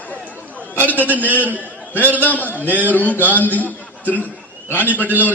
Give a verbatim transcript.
அடுத்தது நேரு, பேர் தான் நேரு, காந்தி, ராணிப்பேட்டையில்